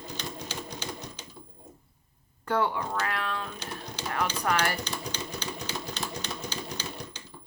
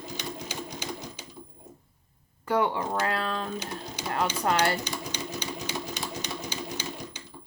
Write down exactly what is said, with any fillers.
go around the outside.